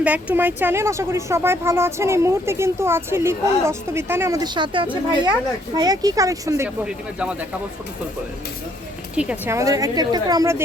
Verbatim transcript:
Back to my channel. আশা করি সবাই ভালো আছেন। এই মুহূর্তে কিন্তু আছে লিপন বস্ত্রবিতানে, আমাদের সাথে আছে ভাইয়া। ভাইয়া কি কালেকশন দেখবো? জামা দেখাবো ছোট ছোট করে। ঠিক আছে, আমাদের একটা একটা করে আমরা